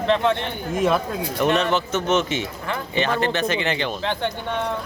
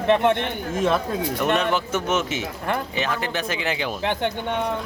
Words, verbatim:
ব্যাপারে ওনার বক্তব্য কি এই হাটে বেচা কিনা কেমন? বেচা কিনা